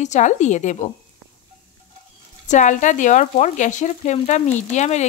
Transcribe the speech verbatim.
চাল দিয়ে দেব। চালটা দেওয়ার পর গ্যাসের ফ্লেমটা মিডিয়ামে